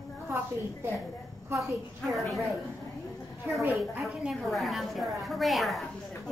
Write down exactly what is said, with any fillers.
coffee, the coffee carrot. Carrot. I can never pronounce it. Carrot.